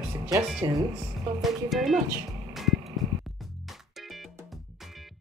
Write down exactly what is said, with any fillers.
suggestions. So thank you very much.